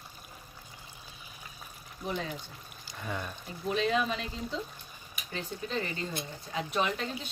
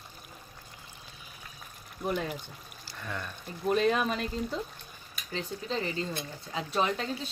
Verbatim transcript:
গলে গেছে। হ্যাঁ, গলে যাওয়া মানে কিন্তু রেসিপিটা রেডি হয়ে গেছে। আর জলটা কিন্তু